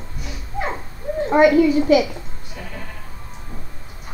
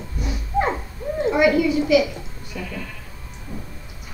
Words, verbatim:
Alright, here's your pick. Second.